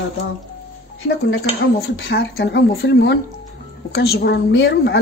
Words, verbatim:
حنا كنا كنعوموا في البحر، كنعوموا في المون وكنجبروا الميرو مع